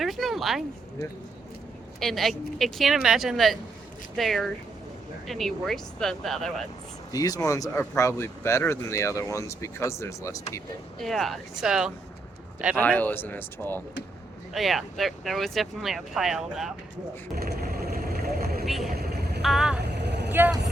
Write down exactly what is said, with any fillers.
There's no line. Yeah. And I, I can't imagine that they're any worse than the other ones. These ones are probably better than the other ones because there's less people. Yeah, so the I don't pile know. Isn't as tall. Yeah, there there was definitely a pile though. We ah yes.